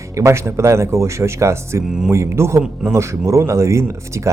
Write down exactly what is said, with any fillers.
Як бачите, нападає на когось чувачка з цим моїм духом, наношу йому урон, але він втікає.